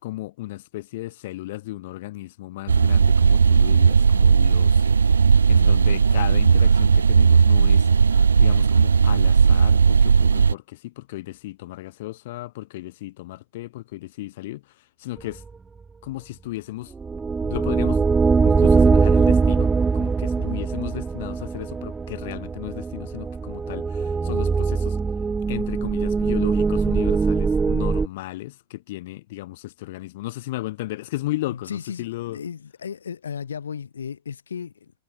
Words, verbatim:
como una especie de células de un organismo más grande, como tú lo dirías, como Dios, en donde cada interacción que tenemos no es, digamos, como al azar, porque ocurre porque sí, porque hoy decidí tomar gaseosa, porque hoy decidí tomar té, porque hoy decidí salir, sino que es como si estuviésemos, lo podríamos incluso asemejar al destino, como que estuviésemos destinados a hacer eso, pero que realmente no es destino, sino que como tal son los procesos, entre comillas, biológicos universales normales que tiene, digamos, este organismo. No sé si me hago entender, es que es muy loco, no Sí, sé sí, si lo... eh, eh, eh, allá voy. Eh, es que